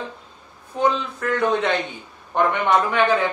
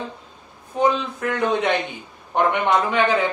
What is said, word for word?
Fulfilled हो जाएगी। और हमें मालूम है अगर